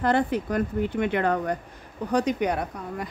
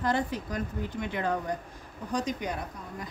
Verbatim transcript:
सारा सीक्वेंस बीच में जड़ा हुआ है, बहुत ही प्यारा काम है।